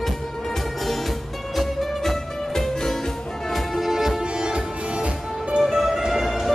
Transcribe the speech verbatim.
(no speech)